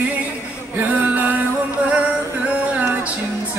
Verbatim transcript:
原来我们的爱情